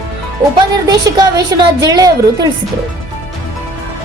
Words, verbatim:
ಉಪನಿರ್ದೇಶಕ ವಿಶ್ವನಾಥ್ ಜಿಳ್ಳೆ ಅವರು ತಿಳಿಸಿದರು.